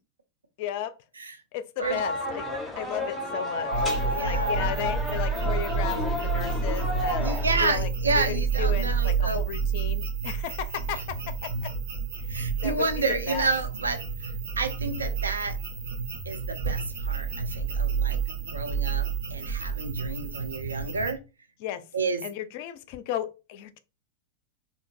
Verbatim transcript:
Yep. It's the best. I I love it so much. Like, yeah, they they, like, choreograph with the nurses and, you know, Yeah, like, yeah, you everybody's don't doing, know. like, a whole So routine. you That would be the wonder, you know, best. but I think that that is the best part, I think, of like growing up and having dreams when you're younger Yes, is and your dreams can go your